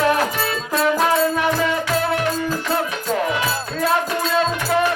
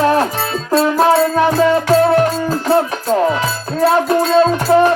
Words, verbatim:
তোমার নামে